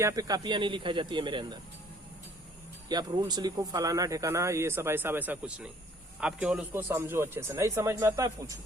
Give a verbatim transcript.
यहाँ पे कापियां नहीं लिखाई जाती है मेरे अंदर कि आप रूल्स लिखो फलाना ठिकाना, ये सब ऐसा वैसा कुछ नहीं। आप केवल उसको समझो अच्छे से, नहीं समझ में आता है पूछो।